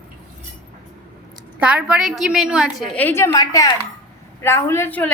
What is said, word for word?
তারপরে কি মেনু আছে? এই যে মাটন রাহুলের চলে